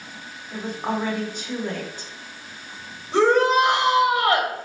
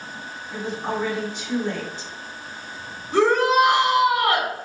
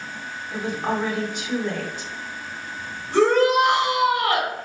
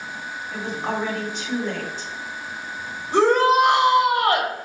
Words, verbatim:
It was already too late.